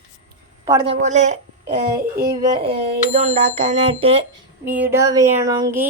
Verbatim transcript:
പറഞ്ഞ പോലെ ഇത് ഇതുണ്ടാക്കാനായിട്ട് വീഡിയോ വേണമെങ്കിൽ